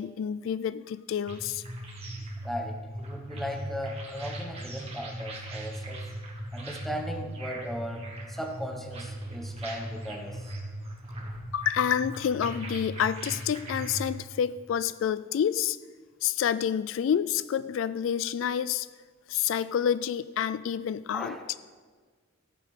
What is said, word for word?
in vivid details. Right. It would be like uh, unlocking a hidden part of ourselves, understanding what our subconscious is trying to tell us. And think of the artistic and scientific possibilities. Studying dreams could revolutionize psychology and even art.